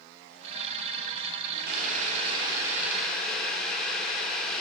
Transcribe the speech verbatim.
(no speech)